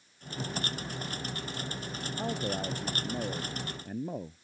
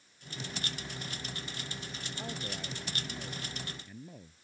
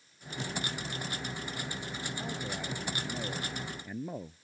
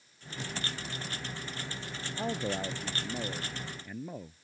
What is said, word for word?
Auto-Mo and Mo.